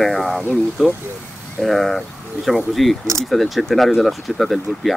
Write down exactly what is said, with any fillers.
ha voluto, eh, diciamo così, in vista del centenario della società del Volpiano.